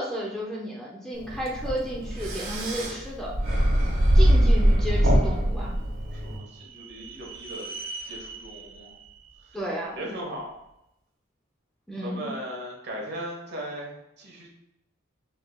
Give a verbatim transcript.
色就是你能进开车进去给他们喂吃的，近距离接触动物啊。是吗？近距离一等一的接触动物吗？对呀、啊。也挺好。嗯、咱们改天再继续。